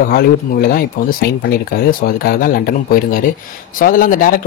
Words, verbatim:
Hollywood மூவில தான் இப்போ வந்து சைன் பண்ணியிருக்காரு. ஸோ அதுக்காக தான் லண்டனும் போயிருந்தாரு. ஸோ அதில் அந்த டேரக்டர்